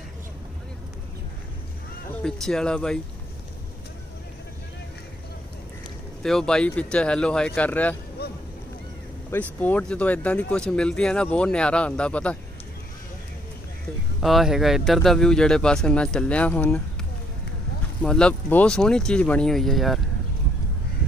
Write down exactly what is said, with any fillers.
ਪਿੱਛੇ ਵਾਲਾ ਬਾਈ ਤੇ ਉਹ ਬਾਈ ਪਿੱਛੇ ਹੈਲੋ ਹਾਈ ਕਰ ਰਿਹਾ ਬਈ। ਸਪੋਰਟ ਜਦੋਂ ਇਦਾਂ ਦੀ ਕੁਛ ਮਿਲਦੀ ਹੈ ਨਾ ਬਹੁਤ ਨਿਆਰਾ ਹੁੰਦਾ ਪਤਾ। ਤੇ ਆਹ ਹੈਗਾ ਇੱਧਰ ਦਾ ਵਿਊ ਜਿਹੜੇ ਪਾਸੇ ਮੈਂ ਚੱਲਿਆ ਹੁਣ। मतलब बहुत सोहनी चीज़ बनी हुई है यार।